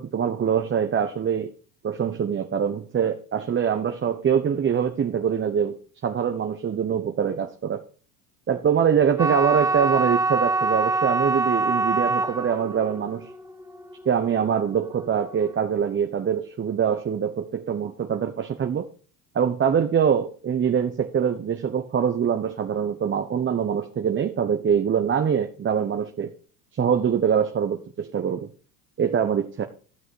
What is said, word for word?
তোমার ভালোবাসা এটা আসলে প্রশংসনীয়। কারণ হচ্ছে আসলে আমরা সব কেউ কিন্তু এভাবে চিন্তা করি না যে সাধারণ মানুষের জন্য উপকারের কাজ করা। দেখ তোমার এই জায়গা থেকে আমারও একটা মনের ইচ্ছা যাচ্ছে যে অবশ্যই আমিও যদি ইঞ্জিনিয়ার হতে পারি, আমার গ্রামের মানুষকে আমি আমার দক্ষতাকে কাজে লাগিয়ে তাদের সুবিধা অসুবিধা প্রত্যেকটা মুহূর্তে তাদের পাশে থাকবো, এবং তাদেরকেও ইঞ্জিনিয়ারিং সেক্টরের যে সকল খরচগুলো আমরা সাধারণত মা- অন্যান্য মানুষ থেকে নেই, তাদেরকে এইগুলো না নিয়ে গ্রামের মানুষকে সহযোগিতা করার সর্বোচ্চ চেষ্টা করব। এটা আমার ইচ্ছা।